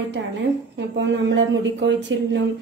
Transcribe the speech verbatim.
ാണ് അപ്പോൾ നമ്മുടെ മുടിക്കൊഴിച്ചിലിനും